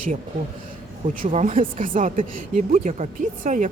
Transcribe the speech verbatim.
Хочу вам сказати, і будь-яка піца,